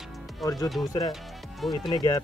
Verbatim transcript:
और जो दूसरा है वो इतने गैप